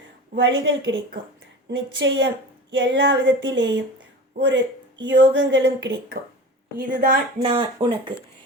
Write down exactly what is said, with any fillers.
வழிகள் கிடைக்கும். நிச்சயம் எல்லா விதத்திலேயும் ஒரு யோகங்களும் கிடைக்கும். இதுதான் நான் உனக்கு